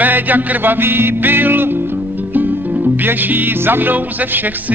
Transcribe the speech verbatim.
Péďa krvavý byl, běží za mnou ze všech sil.